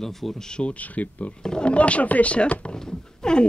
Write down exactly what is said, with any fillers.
Dan voor een soort schipper. Een wasservisser. En